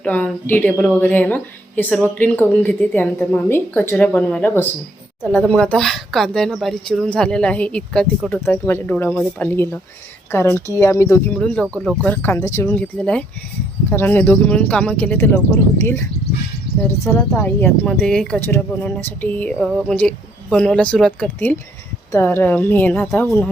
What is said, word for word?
Tea table वगैरे आहे ना हे सर्व क्लीन करून घेते, त्यानंतर मग आम्ही कचोऱ्या बनवायला बसू. चला तर मग आता कांदा आहे ना बारीक चिरून झालेला आहे. इतका तिखट होता की माझ्या डोळ्यामध्ये पाणी गेलं, कारण की आम्ही दोघी मिळून लवकर लवकर कांदा चिरून घेतलेला आहे, कारण दोघी मिळून कामं केले तर लवकर होतील. तर चला तर आई आतमध्ये कचोऱ्या बनवण्यासाठी म्हणजे बनवायला सुरुवात करतील. तर मी आहे ना आता उन्हा